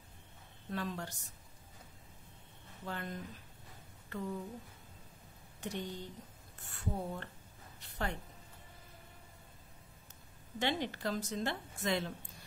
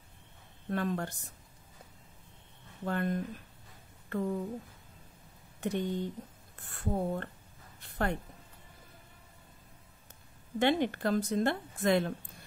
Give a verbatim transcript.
numbers one, two, three, four, five. Then it comes in the xylem.